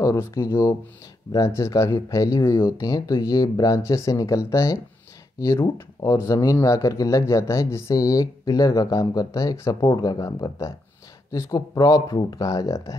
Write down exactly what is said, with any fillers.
और उसकी जो ब्रांचेस काफ़ी फैली हुई होती हैं, तो ये ब्रांचेस से निकलता है ये रूट और ज़मीन में आकर के लग जाता है, जिससे ये एक पिलर का काम करता है, एक सपोर्ट का काम करता है। तो इसको प्रॉप रूट कहा जाता है।